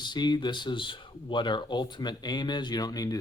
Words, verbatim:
see this is what our ultimate aim is. You don't need to